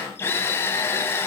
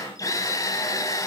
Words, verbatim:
(no speech)